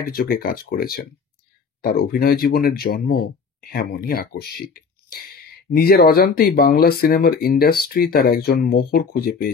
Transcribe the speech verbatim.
একযোগে কাজ করেছেন। তার অভিনয় জীবনের জন্ম এমনই আকস্মিক। নিজের অজান্তেই বাংলা সিনেমার ইন্ডাস্ট্রি তার একজন মোহর খুঁজে পেয়েছে।